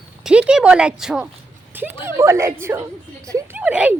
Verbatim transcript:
ঠিকই বলেছো, ঠিকই বলেছো, ঠিকই বলে। এই